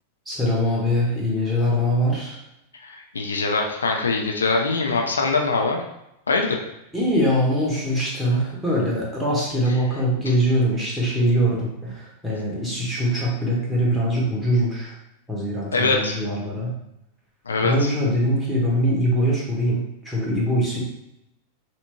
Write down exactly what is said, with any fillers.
Selam abi, iyi geceler, ne haber? İyi geceler kanka, iyi geceler. İyiyim abi, senden ne haber? Hayırdır? İyi ya, ne olsun işte. Böyle rastgele bakınıp geziyorum işte şeyi gördüm. Ee, İsviçre uçak biletleri birazcık ucuzmuş. Haziran, Temmuz Evet. civarları. O Evet. yüzden dedim ki ben bir İbo'ya sorayım. Çünkü İbo isi-